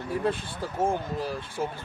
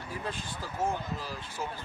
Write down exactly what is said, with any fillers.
Имаше с таком, что